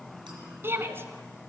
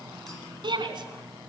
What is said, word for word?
Damn it!